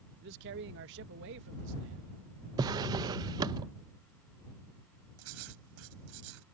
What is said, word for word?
We're just carrying our ship away from this land.